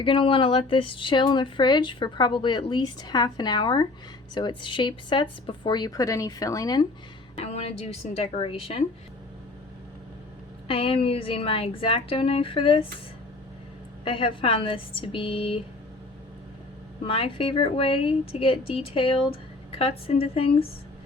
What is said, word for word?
You're going to want to let this chill in the fridge for probably at least half an hour so its shape sets before you put any filling in. I want to do some decoration. I am using my X-Acto knife for this. I have found this to be my favorite way to get detailed cuts into things.